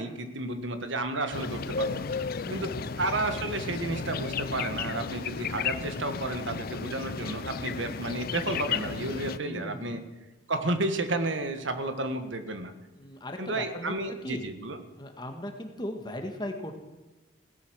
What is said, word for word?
কৃত্রিম বুদ্ধিমত্তা যে আমরা আসলে করতে পারবো, কিন্তু তারা আসলে সেই জিনিসটা বুঝতে পারে না। আপনি যদি হাজার চেষ্টাও করেন তাদেরকে বোঝানোর জন্য, আপনি মানে বেফল হবেন না, you will be a failure. আপনি কখনোই সেখানে সফলতার মুখ দেখবেন না। উম আরেকটা কিন্তু এই ব্যাপার আমি হচ্ছে জি, কি, জি বলুন। আ আমরা কিন্তু ভেরিফাই কর